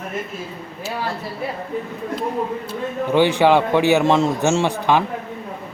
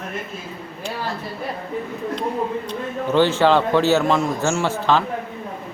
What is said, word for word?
રોહિશાળા ખોડિયાર માનું જન્મસ્થાન